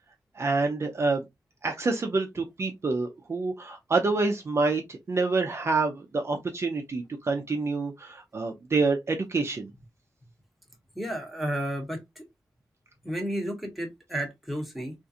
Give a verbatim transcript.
and uh, accessible to people who otherwise might never have the opportunity to continue uh, their education. Yeah, uh, but when we look at it at closely,